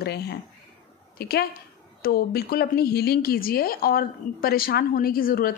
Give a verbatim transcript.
रहे हैं, ठीक है। तो बिल्कुल अपनी हीलिंग कीजिए और परेशान होने की ज़रूरत